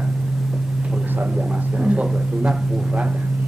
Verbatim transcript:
Porque sabía más que nosotros, es una burrada.